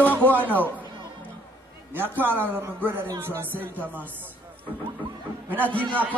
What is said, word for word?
I go on now. I call on my brother named Saint Thomas. When I give him a